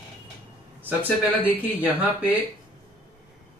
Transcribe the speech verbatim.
सबसे पहले देखिए यहाँ पे